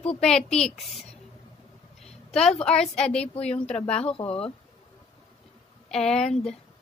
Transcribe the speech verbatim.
Pupetics. twelve hours a day po yung trabaho ko. And